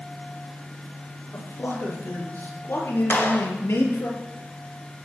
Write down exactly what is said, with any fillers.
A flock of birds walking around in Maine,